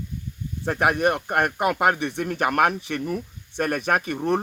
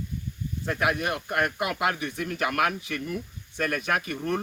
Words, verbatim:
C'est-à-dire, quand on parle de Zemi Djaman, chez nous, c'est les gens qui roulent